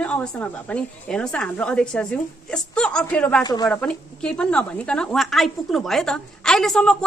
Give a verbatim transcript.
अवस्थामा भए पनि हेर्नुस् हाम्रो अध्यक्षज्यू त्यस्तो अप्ठ्यारो बाटोबाट पनि केही पनि नभनिकन उहाँ आइपुग्नु भयो त। अहिलेसम्म